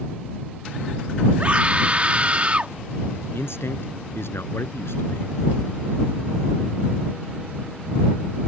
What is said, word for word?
Instinct is not what it used to be.